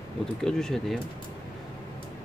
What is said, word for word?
모두 껴주셔야 돼요.